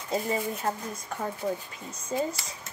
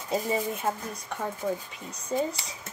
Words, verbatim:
And then we have these cardboard pieces.